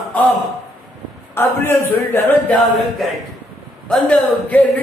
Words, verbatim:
ஆம் அப்படின்னு சொல்லிட்டாரோ ஜாதகம் கரெக்ட். அந்த கேள்வி